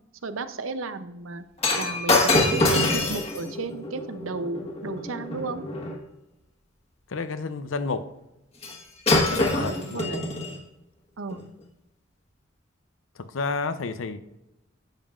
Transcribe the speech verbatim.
Rồi bác sẽ làm mà làm mấy mục ở trên cái phần đầu đầu trang đúng không? Cái đây cái danh, danh mục. Ờ. Thực ra thì thì